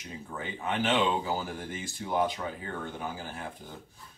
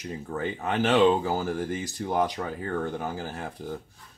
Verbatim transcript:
shooting great. I know going to the, these two lots right here that I'm going to have to